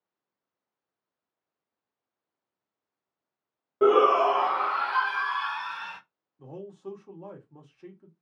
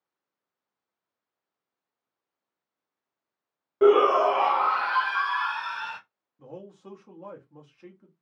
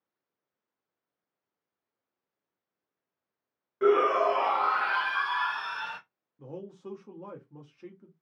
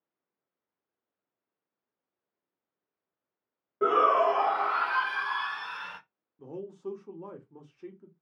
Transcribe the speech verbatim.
The whole social life must shape it